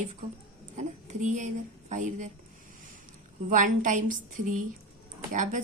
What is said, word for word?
five को, है ना, थ्री है इधर, फाइव इधर, वन टाइम्स थ्री क्या बच